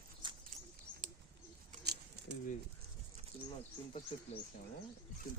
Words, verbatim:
ఇది చిన్న చింత చెట్లు వేసాము. చింత